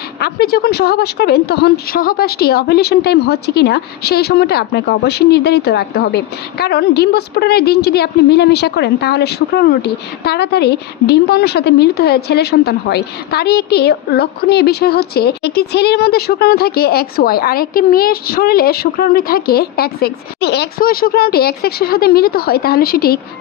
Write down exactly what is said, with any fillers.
আপনি যখন সহবাস করবেন তখন সহবাসটি ওভুলেশন টাইম হচ্ছে কিনা সেই সময়টা আপনাকে অবশ্যই নির্ধারিত রাখতে হবে, কারণ ডিম্বস্ফোটনের দিন যদি আপনি মিলামেশা করেন তাহলে শুক্রাণুটি তাড়াতাড়ি ডিম্বাণুর সাথে মিলিত হয়ে ছেলে সন্তান হয়। তারই একটি লক্ষণীয় বিষয় হচ্ছে একটি ছেলের মধ্যে শুক্রাণু থাকে এক্স ওয়াই আর একটি মেয়ের শরীরে শুক্রাণুটি থাকে এক্স এক্স। যদি এক্স ওয়াই শুক্রাণুটি এক্স এক্সের সাথে মিলিত হয় তাহলে সেটি